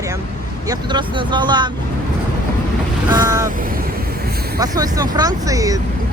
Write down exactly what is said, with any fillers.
Я тут раз назвала а, посольством Франции